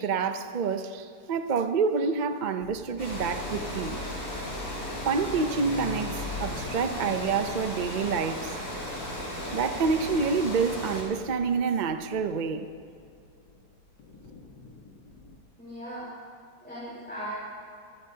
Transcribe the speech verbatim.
graphs first, I probably wouldn't have understood it that quickly. Fun teaching connects abstract ideas to our daily lives. That connection really builds understanding in a natural way. Yeah, and uh,